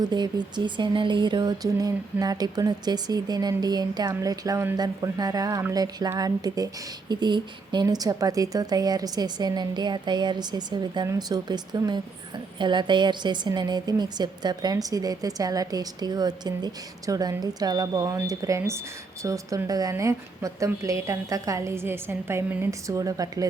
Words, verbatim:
Deviji channel. ఈరోజు నేను నా టిఫిన్ వచ్చేసి ఇదేనండి. ఏంటి ఆమ్లెట్లా ఉందనుకుంటున్నారా? ఆమ్లెట్ లాంటిదే ఇది. నేను చపాతీతో తయారు చేసానండి. ఆ తయారు చేసే విధానం చూపిస్తూ మీకు ఎలా తయారు చేసాను అనేది మీకు చెప్తా ఫ్రెండ్స్. ఇదైతే చాలా టేస్టీగా వచ్చింది చూడండి, చాలా బాగుంది ఫ్రెండ్స్. చూస్తుండగానే మొత్తం ప్లేట్ అంతా ఖాళీ చేశాను. ఫైవ్ మినిట్స్ కూడా పట్టలేదు.